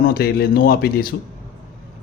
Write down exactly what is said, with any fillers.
નો થાય એટલે નો આપી દઈશું.